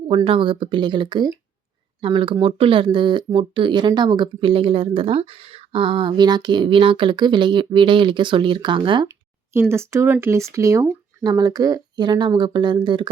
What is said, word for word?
ஒன்றாம் வகுப்பு பிள்ளைகளுக்கு நம்மளுக்கு மொட்டுலேருந்து மொட்டு இரண்டாம் வகுப்பு பிள்ளைகளிருந்து தான் வினாக்கி வினாக்களுக்கு விலை விடையளிக்க சொல்லியிருக்காங்க. இந்த ஸ்டூடெண்ட் லிஸ்ட்லேயும் நம்மளுக்கு இரண்டாம் வகுப்புலேருந்து இருக்க